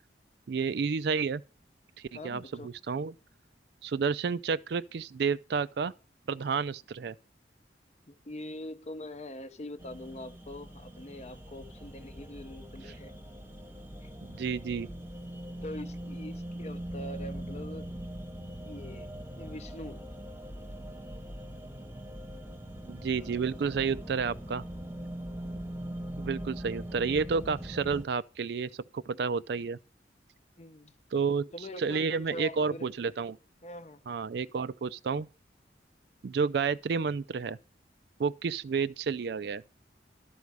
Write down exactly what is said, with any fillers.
ये इजी सा ही है। ठीक है, हाँ आपसे पूछो। पूछता हूँ। सुदर्शन चक्र किस देवता का प्रधान अस्त्र है? ये तो मैं ऐसे ही बता दूंगा आपको, अपने आपको ऑप्शन देने की भी जरूरत नहीं है। जी जी। तो इसकी इसकी अवतार है मतलब ये विष्णु। जी जी, बिल्कुल सही उत्तर है आपका। बिल्कुल सही उत्तर है। ये तो काफी सरल था आपके लिए, सबको पता होता ही है। हम्म, तो चलो एक और चलिए मैं पूछो एक आप और अगर। पूछ लेता हूँ। हाँ हाँ। हाँ, एक और पूछता हूँ। जो गायत्री मंत्र है वो किस वेद से लिया गया है?